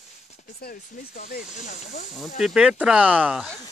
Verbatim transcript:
Det ser ut som vi skal videre nedover. Og til Petra!